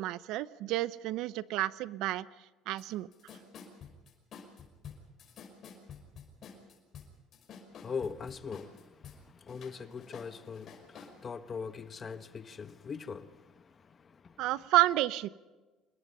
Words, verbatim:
Myself just finished a classic by Asimov. Oh, Asmo. Almost a good choice for thought provoking science fiction. Which one? Uh, Foundation.